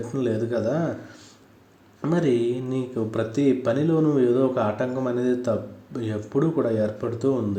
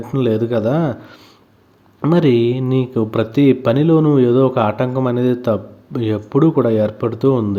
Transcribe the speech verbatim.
లేదు కదా, మరి నీకు ప్రతి పనిలోనూ ఏదో ఒక ఆటంకం అనేది త ఎప్పుడూ కూడా ఏర్పడుతూ ఉంది.